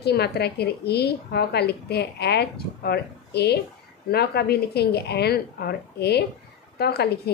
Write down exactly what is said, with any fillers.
की मात्रा के लिए ई, ह का लिखते हैं एच और ए, न का भी लिखेंगे एन और ए, त का लिखेंगे